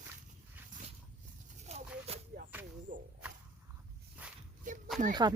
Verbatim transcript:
ไหนครับ